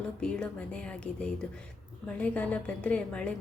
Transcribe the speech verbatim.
ಬೀಳೋ ಮನೆ ಆಗಿದೆ ಇದು. ಮಳೆಗಾಲ ಬಂದರೆ ಮಳೆ